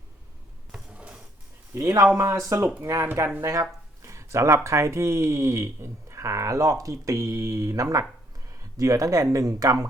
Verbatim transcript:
ทีนี้เรามาสรุปงานกันนะครับสำหรับใครที่หาลอกที่ตีน้ำหนักเหยื่อตั้งแต่หนึ่งกรัม